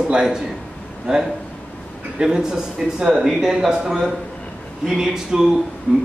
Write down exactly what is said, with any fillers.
supply chain, right? If it's a, it's a retail customer, he needs to